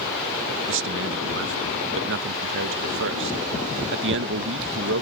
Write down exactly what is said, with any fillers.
This demanded work, but nothing compared to the first. At the end of the week, he wrote